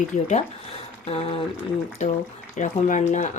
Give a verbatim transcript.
ভিডিওটা। তো এরকম রান্না